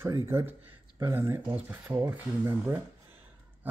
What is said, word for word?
pretty good. It's better than it was before, if you remember it.